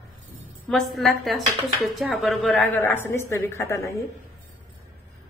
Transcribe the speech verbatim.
मस्त लागते असं खुसखुस चहा बरोबर. अगर असं नुसतं बी खाता नाही.